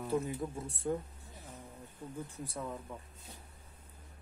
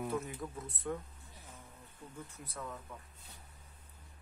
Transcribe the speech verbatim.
To'niga burusi pulli funksiyalari bor.